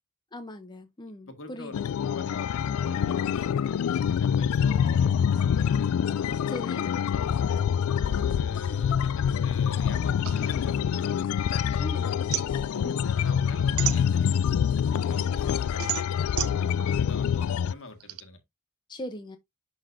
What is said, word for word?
ஆமாங்க. ம். இப்ப குறிப்பிட்ட ஒரு புரியுது. இப்ப பார்த்தீங்கன்னா, ஒரு ரெண்டு குழந்தைகள் இருக்காங்க. ரெண்டு குழந்தைகள் வயசுல ஒரு பன்னிரண்டு, பதிமூன்று வயசு சரி. குழந்தைகள் இருக்காங்க. ஒரு கிட்டத்தட்ட ஒரு ஏமாத்து புள்ளைங்கன்னு கூட சொல்லலாம். அப்போ வந்து ஆனா அவங்களால வந்து எந்த விஷயத்தையும் வந்து குறிப்பா வந்து அடிக்கடி கத்துக்க முடியும் அப்படிங்கிற வந்து ஒரு திறமை அவர்ட்ட இருக்குதுங்க. சரிங்க.